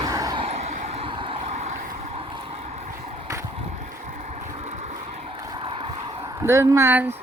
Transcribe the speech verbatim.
เดินมา